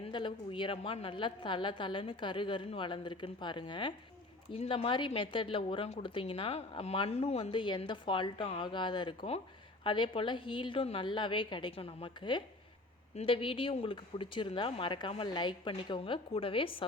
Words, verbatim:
எந்த அளவுக்கு உயரமாக நல்லா தலை தலைன்னு கரு கருன்னு வளர்ந்துருக்குன்னு பாருங்கள். இந்த மாதிரி மெத்தடில் உரம் கொடுத்தீங்கன்னா மண்ணும் வந்து எந்த ஃபால்ட்டும் ஆகாத இருக்கும். அதே போல் ஹீல்டும் நல்லாவே கிடைக்கும் நமக்கு. இந்த வீடியோ உங்களுக்கு பிடிச்சிருந்தா மறக்காமல் லைக் பண்ணிக்கோங்க. கூடவே